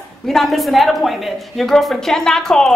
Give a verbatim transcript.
We're not missing that appointment. Your girlfriend cannot call